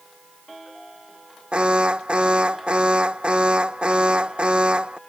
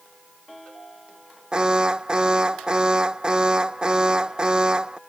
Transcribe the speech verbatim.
(no speech)